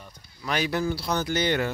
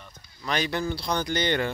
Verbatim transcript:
Maar je bent me toch aan het leren?